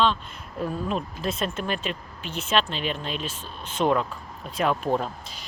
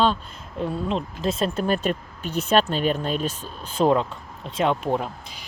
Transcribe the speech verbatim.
Ну, десь сантиметрів п'ятдесят, мабуть, або сорок, оця опора.